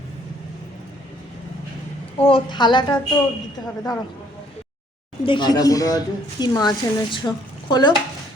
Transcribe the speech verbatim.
ও থালাটা তো দিতে হবে, ধরো দেখি কি মাছ এনেছো, খোলো।